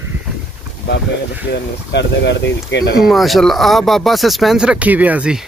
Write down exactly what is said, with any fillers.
ਬਾਬੇ ਨੇ ਬੱਚੇ ਨੂੰ ਕੱਢਦੇ ਕੱਢਦੇ ਘੇਟਾ ਮਾਸ਼ਾਅੱਲਾ। ਆ ਬਾਬਾ ਸਸਪੈਂਸ ਰੱਖੀ ਪਿਆ ਸੀ।